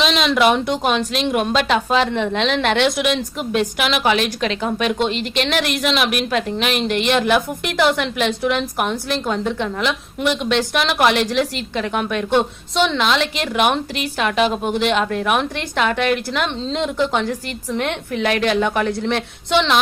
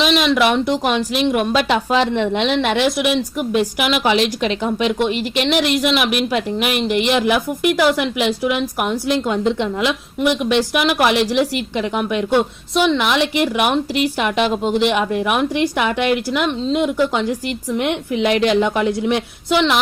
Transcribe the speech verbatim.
And round two counselling ரொம்ப டஃபாக இருந்ததுனால நிறைய ஸ்டூடெண்ட்ஸ்க்கு பெஸ்ட்டான காலேஜ் கிடைக்காம போயிருக்கும். இதுக்கு என்ன ரீசன் அப்படின்னு பார்த்தீங்கன்னா, இந்த இயரில் ஃபிஃப்டி தௌசண்ட் ப்ளஸ் ஸ்டூடெண்ட்ஸ் கவுன்சிலிங்க்கு வந்திருக்கனால உங்களுக்கு பெஸ்ட்டான காலேஜில் சீட் கிடைக்காம போயிருக்கும். ஸோ நாளைக்கு ரவுண்ட் த்ரீ ஸ்டார்ட் ஆக போகுது. அப்படி ரவுண்ட் த்ரீ ஸ்டார்ட் ஆயிடுச்சுன்னா இன்னும் இருக்க கொஞ்சம் சீட்ஸுமே ஃபில் ஆயிடு எல்லா காலேஜ்லையுமே. ஸோ